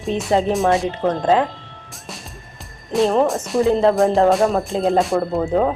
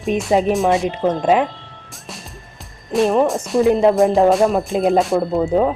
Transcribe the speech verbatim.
ಪೀಸಾಗಿ ಮಾಡಿಟ್ಕೊಂಡ್ರೆ ನೀವು ಸ್ಕೂಲಿಂದ ಬಂದವಾಗ ಮಕ್ಕಳಿಗೆಲ್ಲ ಕೊಡ್ಬೋದು.